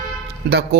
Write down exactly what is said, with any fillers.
The